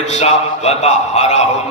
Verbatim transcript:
Sa wa tahharahum